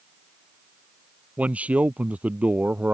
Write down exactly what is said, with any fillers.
When she opened the door, her